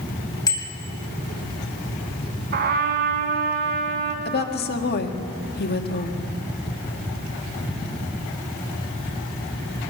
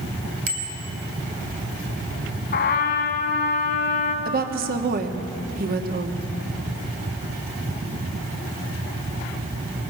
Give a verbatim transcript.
About the Savoy, he went on.